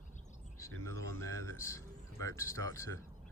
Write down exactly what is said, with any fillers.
See another one there that's about to start to